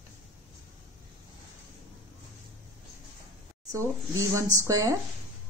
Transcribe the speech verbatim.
So V one square